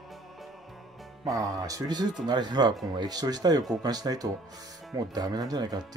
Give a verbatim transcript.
まあ修理するとなればこの液晶自体を交換しないともうダメなんじゃないかって